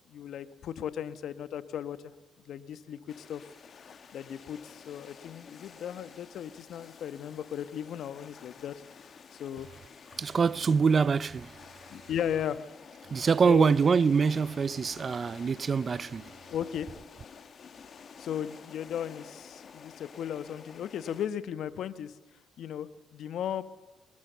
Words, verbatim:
you like put water inside, not actual water. It's like this liquid stuff that they put. So I think is it that, how- that's how it is now, if I remember correctly. Even our own is like that. So It's called tubular battery. yeah, yeah. The second one, the So one you mentioned first, is uh, lithium battery. okay. So the other one is is this a cooler or something? Okay. So basically, my point is, you know, the more